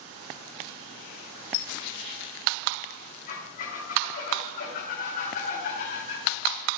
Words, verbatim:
(no speech)